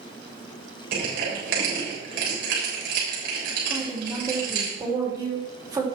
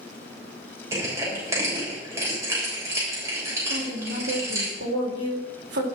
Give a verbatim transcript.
I will never be for you.